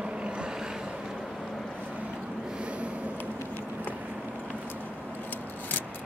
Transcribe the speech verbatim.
(no speech)